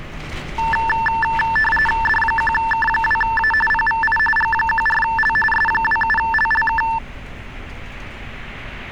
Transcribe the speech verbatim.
(no speech)